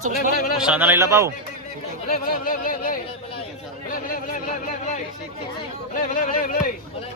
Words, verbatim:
Usa na lang ilabaw.